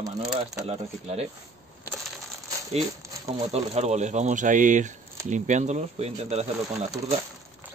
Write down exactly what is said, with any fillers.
La nueva, esta la reciclaré. Y como todos los árboles vamos a ir limpiándolos. Voy a intentar hacerlo con la zurda